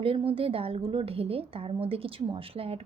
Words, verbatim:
এর মধ্যে ডালগুলো ঢেলে তার মধ্যে কিছু মশলা অ্যাড